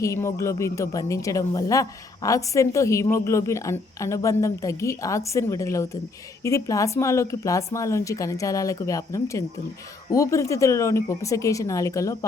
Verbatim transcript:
హీమోగ్లోబిన్తో బంధించడం వల్ల ఆక్సిజన్తో హీమోగ్లోబిన్ అన్ అనుబంధం తగ్గి ఆక్సిజన్ విడుదలవుతుంది. ఇది ప్లాస్మాలోకి ప్లాస్మాలోంచి కణజాలాలకు వ్యాపనం చెందుతుంది. ఊపిరితిత్తులలోని పుపసకేశ నాళికలో